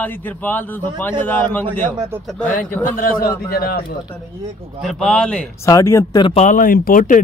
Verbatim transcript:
तिरपाल तो पांच हजार मंगते हो, पंद्रह सौ दी जनाब तिरपाल है। साड़ियां तिरपाल इंपोर्टेड